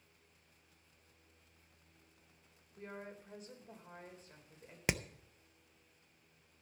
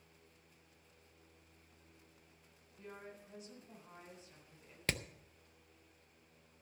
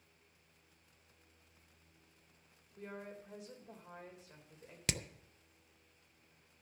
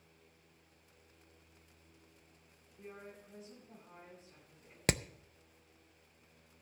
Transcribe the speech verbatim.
We are at present the highest of his entry.